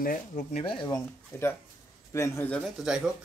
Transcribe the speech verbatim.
রূপ নেবে এবং এটা প্লেন হয়ে যাবে। তো যাই হোক